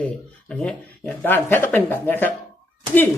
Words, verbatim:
อย่างเงี้ยเนี่ยด้านแท้ก็เป็นแบบนี้ครับนี่